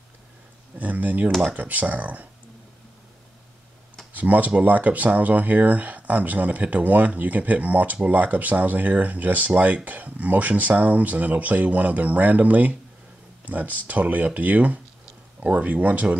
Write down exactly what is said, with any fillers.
and then your lockup sound. So multiple lockup sounds on here. I'm just going to hit the one. You can put multiple lockup sounds in here, just like motion sounds, and it'll play one of them randomly. That's totally up to you. Or if you want to